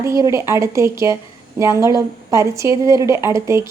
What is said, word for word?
ആദിയരുടെ അടുത്തേക്ക് ഞങ്ങളും പരിച്ഛേദിതരുടെ അടുത്തേക്ക്